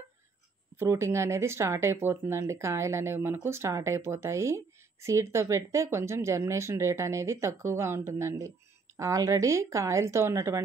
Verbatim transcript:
Fruiting అనేది start అయిపోతుందండి. కాయలు అనేవి మనకు స్టార్ట్ అయిపోతాయి. సీడ్తో పెడితే కొంచెం జర్మినేషన్ రేట్ అనేది తక్కువగా ఉంటుందండి. ఆల్రెడీ కాయలతో ఉన్నటువంటి